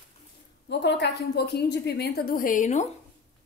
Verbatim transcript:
Vou colocar aqui um pouquinho de pimenta do reino.